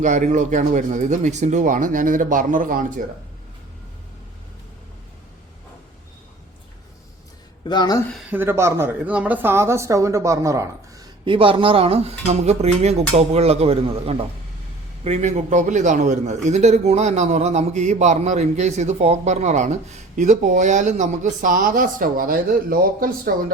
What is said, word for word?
കാര്യങ്ങളൊക്കെയാണ് വരുന്നത്. ഇത് മിക്സിംഗ് ട്യൂബാണ്. ഞാൻ ഇതിൻ്റെ ബർണർ കാണിച്ചു തരാം. ഇതാണ് ഇതിൻ്റെ ബർണർ. ഇത് നമ്മുടെ സാധാ സ്റ്റൗവിൻ്റെ ബർണറാണ്. ഈ ബർണറാണ് നമുക്ക് പ്രീമിയം കുക്ക് ടോപ്പുകളിലൊക്കെ വരുന്നത്. കണ്ടോ, പ്രീമിയം കുക്ക് ടോപ്പിൽ ഇതാണ് വരുന്നത്. ഇതിൻ്റെ ഒരു ഗുണം എന്നാന്ന് പറഞ്ഞാൽ നമുക്ക് ഈ ബർണർ ഇൻ കേസ് ഇത് ഫോക്ക് ബർണറാണ്, ഇത് പോയാലും നമുക്ക് സാധാ സ്റ്റൗ, അതായത് ലോക്കൽ സ്റ്റൗവിൻ്റെ